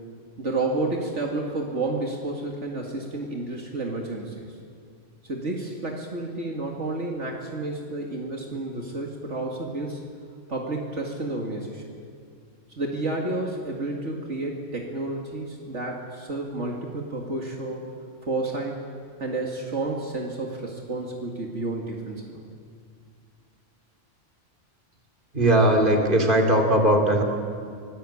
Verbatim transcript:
The robotics developed for bomb disposal can assist in industrial emergencies. So this flexibility not only maximizes the investment in research but also builds public trust in the organization. So the D R D O's ability to create technologies that serve multiple purposes show foresight and a strong sense of responsibility beyond defense alone. Yeah, like if I talk about an